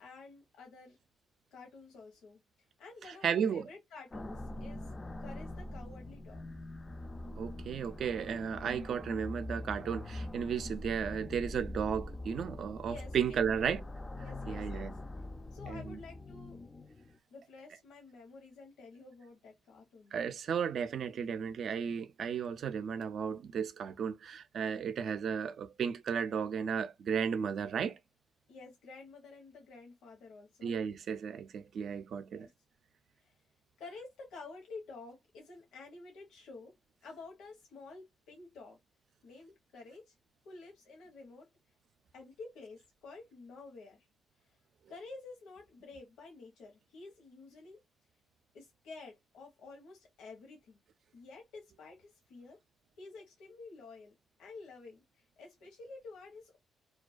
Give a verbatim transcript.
and other cartoons also. And one of Have my you? favorite cartoons is Courage the Cowardly Dog. Okay, okay. Uh, I got remember the cartoon in which there there is a dog, you know, uh, of Yes, pink color, pink. right? Yes, Yeah, yes, yeah. yes. So I would And like to refresh my memories and tell you about that cartoon. Uh, so definitely, definitely, I I also remember about this cartoon. Uh, it has a, a pink color dog and a grandmother, right? Yes, grandmother and the grandfather also. Yeah, yes, yes, exactly. I got it. Yes. Courage the Cowardly Dog is an animated show about a small pink dog named Courage who lives in a remote, empty place called Nowhere. Courage is not brave by nature. He is usually scared of almost everything. Yet, despite his fear, he is extremely loyal and loving, especially toward his